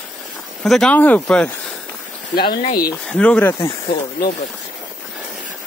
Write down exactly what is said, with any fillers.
मतलब गांव है ऊपर? गांव नहीं, लोग रहते हैं। तो लोग